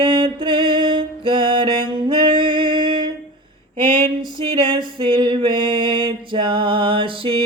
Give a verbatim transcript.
തൃക്കരങ്ങൾ N ശിരസിൽ വേച്ചാശി